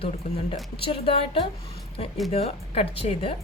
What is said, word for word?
കൊടുക്കുന്നുണ്ട്. ചെറുതായിട്ട് ഇത് കട്ട് ചെയ്ത്